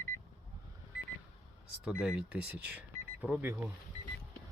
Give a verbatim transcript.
сто дев'ять тисяч пробігу.